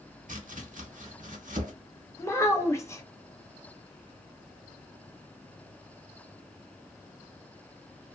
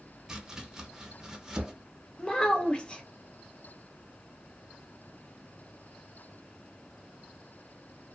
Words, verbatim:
Mouse.